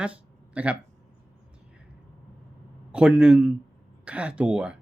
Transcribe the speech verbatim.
นะครับคนหนึ่งค่าตัว